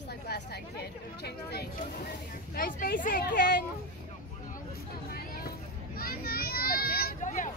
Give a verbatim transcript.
Like last time, kid. We've changed things. Nice basic, Ken.